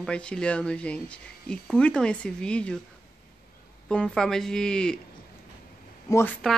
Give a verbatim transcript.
compartilhando, gente. E curtam esse vídeo como forma de mostrar